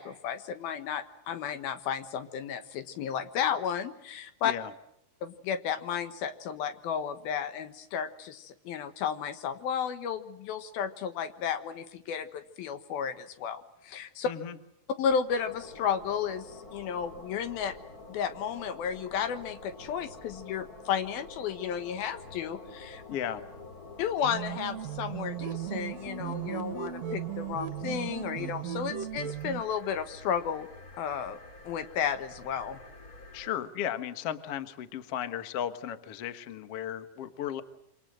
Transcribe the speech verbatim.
sacrifice. It might not, I might not find something that fits me like that one, but Yeah. get that mindset to let go of that and start to, s- you know, tell myself, well, you'll you'll start to like that one if you get a good feel for it as well. So Hmm. a little bit of a struggle is, you know, you're in that that moment where you got to make a choice because you're financially, you know, you have to Yeah. do want to have somewhere decent, you know, you don't want to pick the wrong thing or you don't. So it's it's been a little bit of struggle uh with that as well. Sure. Yeah. I mean, sometimes we do find ourselves in a position where we're, we're